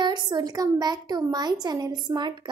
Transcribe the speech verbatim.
Welcome back to my channel Smart Car.